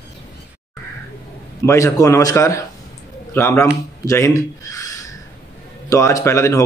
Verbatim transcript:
भाई सबको नमस्कार, राम राम, जय हिंद। तो आज पहला दिन हो